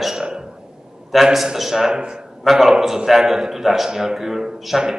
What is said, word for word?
Természetesen megalapozott elméleti tudás nélkül semmit